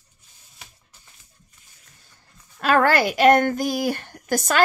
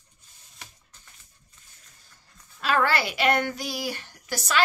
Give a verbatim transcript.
All right, and the the side